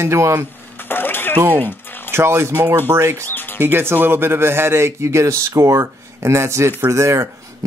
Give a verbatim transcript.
into him. Boom. Charlie's mower breaks. He gets a little bit of a headache. You get a score, and that's it for there.